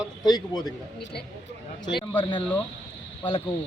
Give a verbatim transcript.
తెగిపోతుంది. September నెలలో వాళ్ళకు